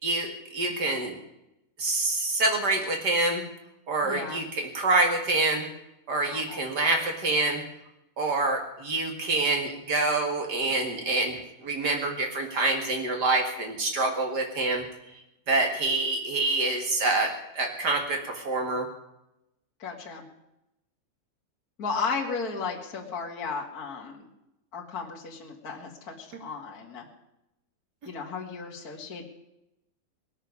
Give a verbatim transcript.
You you can celebrate with him, or Yeah. you can cry with him, or you can laugh with him, or you can go and and remember different times in your life and struggle with him. But he he is uh, a confident performer. Gotcha. Well, I really like so far, yeah, um, our conversation that has touched on, you know, how you're associated